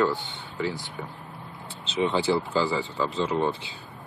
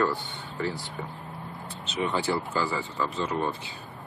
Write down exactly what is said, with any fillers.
Вот, в принципе, что я хотел показать. Вот обзор лодки.